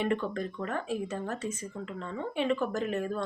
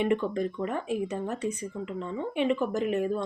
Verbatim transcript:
ఎండు కొబ్బరి కూడా ఈ విధంగా తీసుకుంటున్నాను. ఎండు కొబ్బరి లేదు